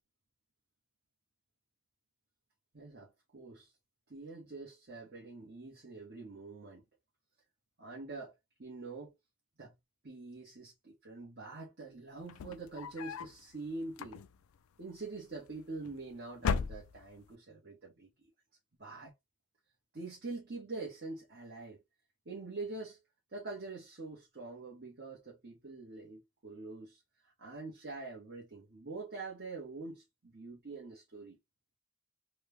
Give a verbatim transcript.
Yes, of course. They are just celebrating each and every moment. And uh, you know, the pace is different, but the love for the culture is the same thing. In cities, the people may not have the time to celebrate the big events, but they still keep the essence alive. In villages, the culture is so stronger because the people live close and share everything. Both have their own beauty and the story.